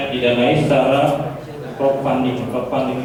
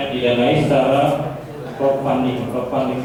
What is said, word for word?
didanai secara crowdfunding. crowdfunding